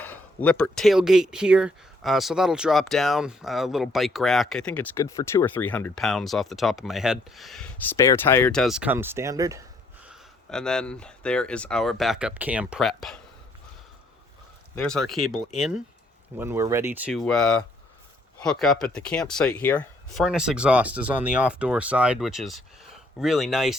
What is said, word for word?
Lippert tailgate here. Uh, so that'll drop down, a little bike rack. I think it's good for two or three hundred pounds off the top of my head. Spare tire does come standard. And then there is our backup cam prep. There's our cable in when we're ready to uh, hook up at the campsite here. Furnace exhaust is on the off door side, which is really nice.